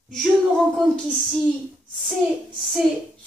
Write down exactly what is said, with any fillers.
Je me rends compte qu'ici, C, C